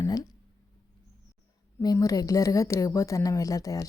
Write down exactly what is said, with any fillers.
Channel. మేము రెగ్యులర్గా తిరగబోతు అన్నం ఎలా తయారు